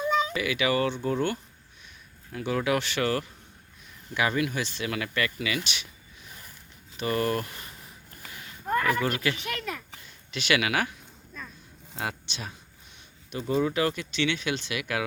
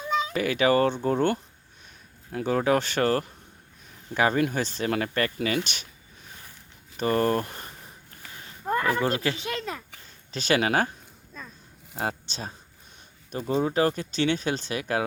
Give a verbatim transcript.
এটা ওর গরু, গরুটা অবশ্য গাভিন হয়েছে, মানে প্রেগনেন্ট। তো ওই গরুকে ঠিসে না না আচ্ছা, তো গরুটা ওকে চিনে ফেলছে, কারণ